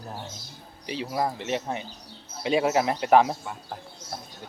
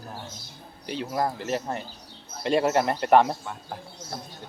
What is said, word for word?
เจ๊อยู่ข้างล่างเดี๋ยวเรียกให้ไปเรียกแล้วกันไหมไปตามไหมไปไป